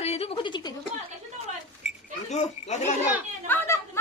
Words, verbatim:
Itu buku titik. Itu, lanjut lanjut.